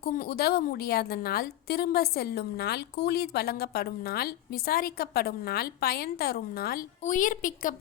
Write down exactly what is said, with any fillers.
க்கும் உதவ முடியாத நாள், திரும்ப செல்லும் நாள், கூலி வழங்கப்படும் நாள், விசாரிக்கப்படும் நாள், பயன் தரும் நாள், உயிர்ப்பிக்க